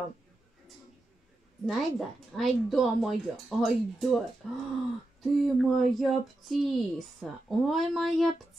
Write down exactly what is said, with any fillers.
Найда, айдо моя, айдо. Ты моя птица, ой, моя птица.